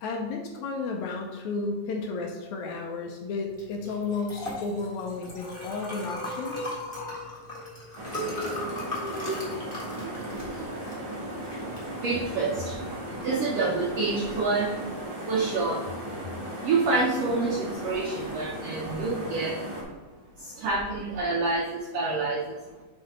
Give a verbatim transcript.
I've been scrolling around through Pinterest for hours, but it's almost overwhelming with all the options. Pinterest is a double-edged sword for sure. You find so much inspiration, but then you get stuck in analysis paralysis.